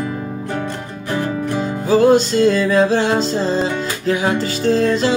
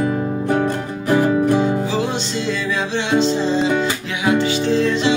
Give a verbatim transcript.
Você me abraça e a tristeza